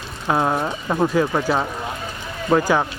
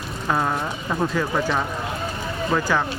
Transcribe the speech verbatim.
นักท่องเที่ยวก็จะบริจาค